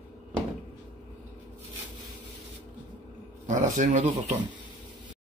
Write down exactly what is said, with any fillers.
Para hacer una dos tostones.